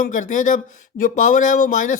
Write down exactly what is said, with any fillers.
हम करते हैं जब जो पावर है वो माइनस